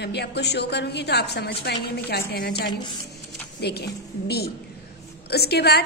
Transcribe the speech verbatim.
अभी आपको शो करूंगी तो आप समझ पाएंगे मैं क्या कहना चाह रही हूँ। देखें बी, उसके बाद